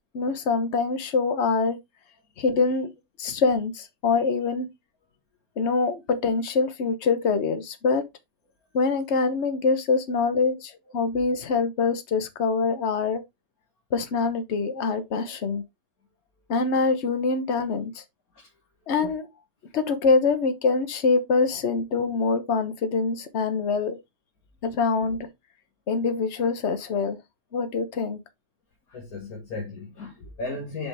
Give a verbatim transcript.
you know, sometimes show our hidden strengths or even, you know, potential future careers. But when academic gives us knowledge, hobbies help us discover our personality, our passion, and our union talents. And the together we can shape us into more confidence and well round individuals as well. What do you think? Yes, yes, exactly. Balancing